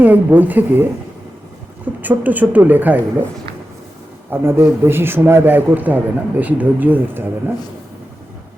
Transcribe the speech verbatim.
এই বই থেকে খুব ছোট্ট ছোট্ট লেখা এগুলো, আপনাদের বেশি সময় ব্যয় করতে হবে না, বেশি ধৈর্য ধরতে হবে না।